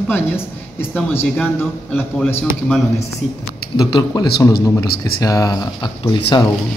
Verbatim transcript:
campañas estamos llegando a la población que más lo necesita. Doctor, ¿cuáles son los números que se ha actualizado